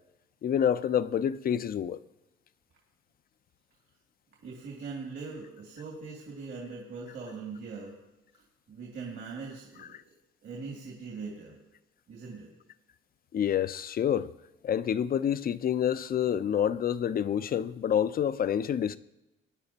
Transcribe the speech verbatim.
even after the budget phase is over. If we can live so peacefully under twelve thousand here, we can manage uh, any city later, isn't it? Yes, sure. And Tirupati is teaching us uh, not just the devotion, but also the financial discipline.